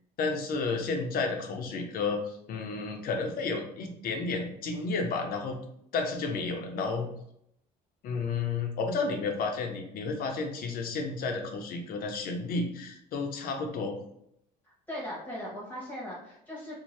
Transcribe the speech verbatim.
但是现在的口水歌，嗯，可能会有一点点惊艳吧，然后但是就没有了。然后，嗯，我不知道你有没有发现，你你会发现，其实现在的口水歌的旋律都差不多。对的，对的，我发现了，就是